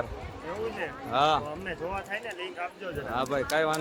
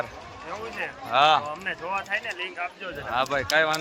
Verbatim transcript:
એવું છે? હા, અમને જોવા થાય ને લિંક આપજો જરા. હા ભાઈ, કઈ વાંધો